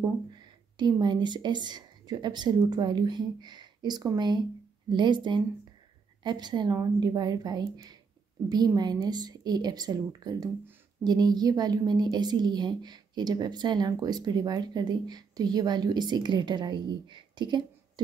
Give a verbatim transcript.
T minus S जो absolute value है इसको मैं less than epsilon divide by B minus A absolute कर दूँ। यानी ये वैल्यू मैंने ऐसी ली है कि जब एप्सिलॉन को इस पर डिवाइड कर दें तो ये वैल्यू इससे ग्रेटर आएगी। ठीक है,